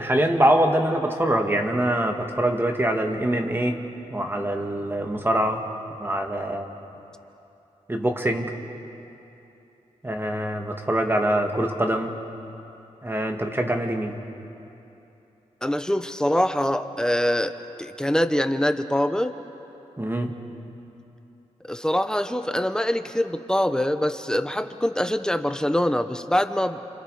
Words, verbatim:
حاليا بعوض ده ان انا بتفرج، يعني انا بتفرج دلوقتي على الام ام اي وعلى المصارعة وعلى البوكسينج. أه بتفرج على كرة قدم. أه انت بتشجع نادي مين؟ انا اشوف صراحة آه، ك- كنادي يعني نادي طابة. مهم. صراحة اشوف انا ما إلي كثير بالطابة، بس بحب كنت اشجع برشلونة، بس بعد ما